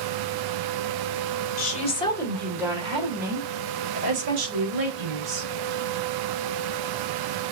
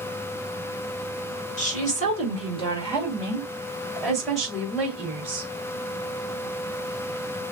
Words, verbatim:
She seldom came down ahead of me, especially in late years.